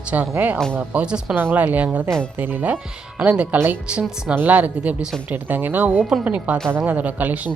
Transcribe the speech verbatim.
வச்சாங்க. அவங்க பர்ச்சேஸ் பண்ணாங்களா இல்லையாங்கிறது எனக்கு தெரியல. ஆனால் இந்த கலெக்ஷன்ஸ் நல்லா இருக்குது அப்படி சொல்லிட்டு எடுத்தாங்க. ஏன்னா ஓப்பன் பண்ணி பார்த்தா தாங்க அதோட கலெக்ஷன்